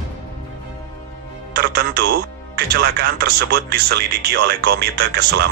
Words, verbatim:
Tertentu, kecelakaan tersebut diselidiki oleh Komite Keselamatan